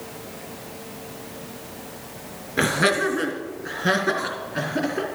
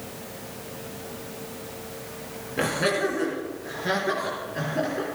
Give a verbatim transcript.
(no speech)